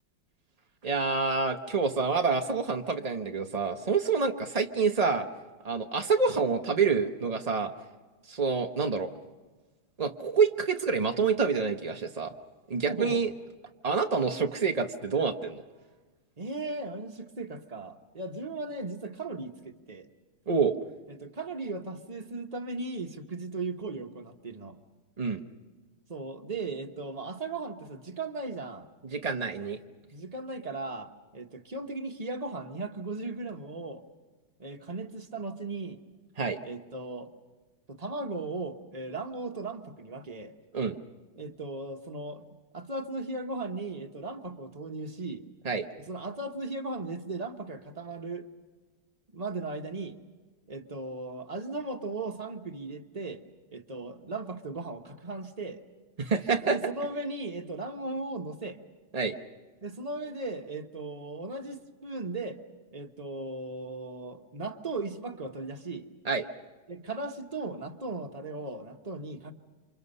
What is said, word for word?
いやー、今日さ、まだ朝ごはん食べてないんだけどさ、そもそもなんか最近さ、あの、朝ごはんを食べるのがさ、その、なんだろう、まあ、ここいっかげつぐらいまともに食べてない気がしてさ、逆に、あなたの食生活ってどうなってんの？ええー、俺の食生活か。いや、自分はね、実はカロリーつけてて、おおえっと、カロリーを達成するために食事という行為を行っているの。う、うん。そう。で、えっと、まあ、朝ごはんってさ、時間ないじゃん。時間ないに。時間ないから、えっと、基本的に冷やご飯 にひゃくごじゅうグラム を、えー加熱した後に、はい。えっと、卵を、えー卵黄と卵白に分け、うん。えっと、その熱々の冷やご飯に、えっと、卵白を投入し、はい。その熱々の冷やご飯の熱で卵白が固まるまでの間に、えっと、味の素をさんくり入れて、えっと、卵白とご飯を攪拌して、でその上に、えっと、卵黄を乗せ、はい。でその上で、えっと、同じスプーンで、えっと、納豆いちパックを取り出し、はい。でからしと納豆のタレを納豆にか